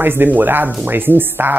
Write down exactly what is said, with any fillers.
mais demorado, mais instável.